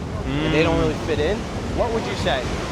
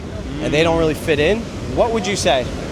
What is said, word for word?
mm. and they don't really fit in, what would you say?